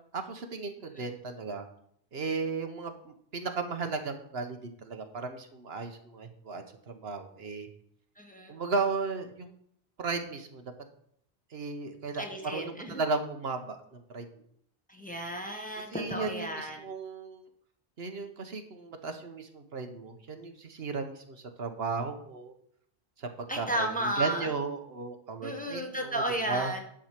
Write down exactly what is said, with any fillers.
Ako sa tingin ko din talaga, eh, yung mga pinakamahalagang ugali din talaga para mismo maayos ang mga hidwaan sa trabaho, eh, Mhm. kumbaga yung pride mismo dapat, eh, kaila Alisin. marunong ka talagang bumaba ng pride mo. Ayan, Kasi totoo yan yung 'yan. mismong yan yung kasi kung mataas yung mismong pride mo, yan yung sisira mismo sa trabaho mo, sa Ay tama. pagkakaibigan niyo o ka-workmate Mm, mo, totoo 'di ba? 'yan.